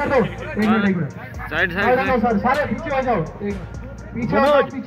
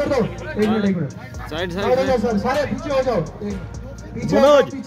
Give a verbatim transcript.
side side सारे पीछे हो जाओ, पीछे